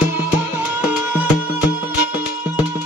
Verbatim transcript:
(no speech)